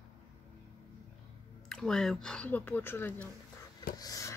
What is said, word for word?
Ouais, je vois pas autre chose à dire.